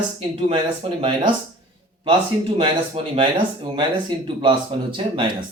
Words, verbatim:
Into minus মানে minus, plus into minus মানে minus, এবং মাইনাস ইন্টু প্লাস মানে হচ্ছে মাইনাস।